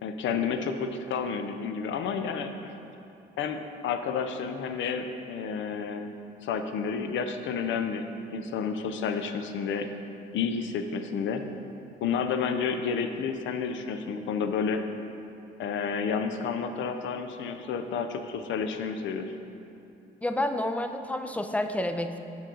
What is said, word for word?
Yani kendime çok vakit kalmıyor dediğim gibi ama yani hem arkadaşlarım hem de ev eee, sakinleri gerçekten önemli insanın sosyalleşmesinde, iyi hissetmesinde. Bunlar da bence gerekli. Sen ne düşünüyorsun bu konuda böyle eee, yalnız kalma taraftar mısın yoksa daha çok sosyalleşmeyi mi seviyorsun? Ya ben normalde tam bir sosyal kelebek